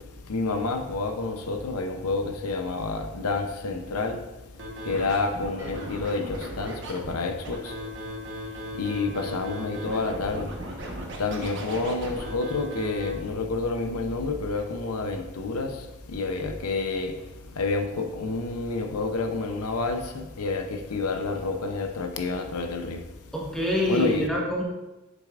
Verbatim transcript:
Mi mamá jugaba con nosotros, había un juego que se llamaba Dance Central, que era como un estilo de Just Dance, pero para Xbox. Y pasábamos ahí toda la tarde. También jugábamos otro que no recuerdo ahora mismo el nombre, pero era como de aventuras y había que había un, un minijuego que era como en una balsa y había que esquivar las rocas y atrás que iban a través del río. Ok, bueno, y, era como...